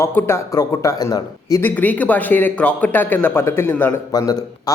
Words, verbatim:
ക്രോക്കുട്ട ക്രോക്കുട്ട എന്നാണ്. ഇത് ഗ്രീക്ക് ഭാഷയിലെ ക്രോക്കട്ടാക്ക് എന്ന പദത്തിൽ നിന്നാണ് വന്നത്.